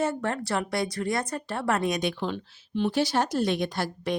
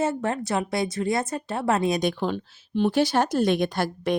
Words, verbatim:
একবার জলপাইয়ের ঝুরি আচারটা বানিয়ে দেখুন, মুখে স্বাদ লেগে থাকবে।